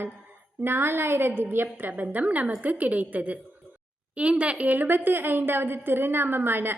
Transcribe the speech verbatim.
நாலாயிரம் திவ்ய பிரபந்தம் நமக்கு கிடைத்தது. இந்த எழுபத்தி ஐந்தாவது திருநாமமான